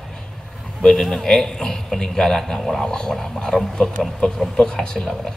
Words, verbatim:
bener eh peninggalan ulama-ulama rempek rempek rempek hasil lah